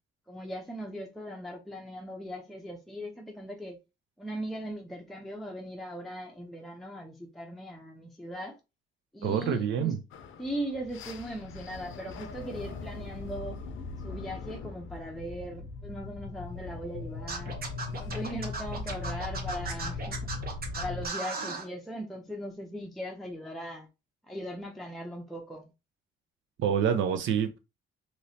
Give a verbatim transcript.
como ya se nos dio esto de andar planeando viajes y así, déjate cuenta que una amiga de mi intercambio va a venir ahora en verano a visitarme a mi ciudad Corre y bien. justo, sí, ya sé, estoy muy emocionada, pero justo quería ir planeando su viaje como para ver, pues más o menos a dónde la voy a llevar, cuánto dinero tengo que ahorrar para, para los viajes y eso, entonces no sé si quieras ayudar a ayudarme a planearlo un poco. Hola, no, sí.